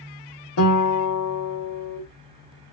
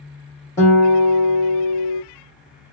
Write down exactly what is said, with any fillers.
(no speech)